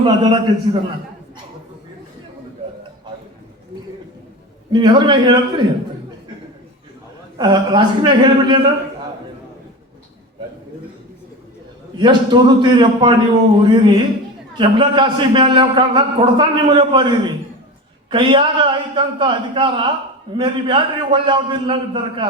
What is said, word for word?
ರಾಜಾಡ ಕಲಿಸಿದ್ರಲ್ಲ ನೀವು ಎದ್ರ ಮ್ಯಾಗ ಹೇಳತ್ತೀರಿ ಹೇಳ್ತೀರಿ ರಾಜಕೀಯ ಮ್ಯಾಗ ಹೇಳ್ಬಿಡ್ಲಿ ಅಣ್ಣ ಎಷ್ಟು ಉರುತ್ತೀರಿಯಪ್ಪ ನೀವು ಉರಿರಿ ಕೆಬ್ಲ ಕಾಸಿ ಮೇಲೆ ಕಾರಣ ಕೊಡ್ತಾನೆ ನಿಮಗೆ ಬರೀರಿ ಕೈಯಾಗ ಐತಂತ ಅಧಿಕಾರ ಮೇರಿ ಬ್ಯಾಡ್ರಿ ಒಳ್ಳೆ ಯಾವ್ದಿಲ್ಲ ದರಕಾರ